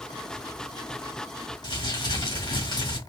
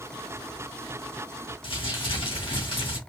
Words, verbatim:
(no speech)